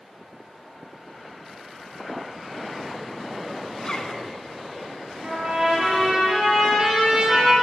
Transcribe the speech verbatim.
(no speech)